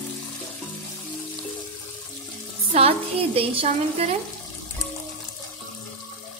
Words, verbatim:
साथ ही दही शामिल करें।